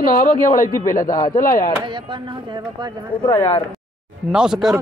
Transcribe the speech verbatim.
ना क्या बढ़ाई थी पहले था। चला यार उतरा यार नौ सौ